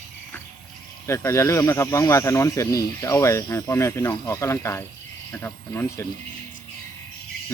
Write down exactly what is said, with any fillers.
แต่ก็อย่าลืมนะครับหวังว่าถนนเส้นนี้จะเอาไว้ให้พ่อแม่พี่น้องออกกำลังกายนะครับถนนเส้น